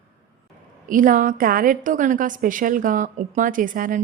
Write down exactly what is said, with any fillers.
ఇలా క్యారెట్‌తో గనక స్పెషల్‌గా ఉప్మా చేశారంటే